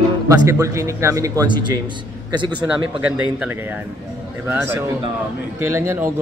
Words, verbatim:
Basketball clinic namin ni Consi James kasi gusto namin pagandahin talaga yan. Diba? So, kailan yan? August?